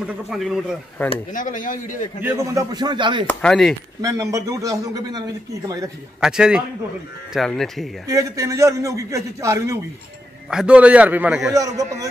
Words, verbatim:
Metre पांच kilometre हाँ जी जे कोई बंदा पूछना चाहे हाँ जी मैं नंबर जरूर दस दूंगा भी इन्होंने की कमाई रखी है। अच्छा जी चल नहीं ठीक है। तीन हजार भी नहीं होगी, चार भी नहीं होगी, दो दो हजार रुपये मन के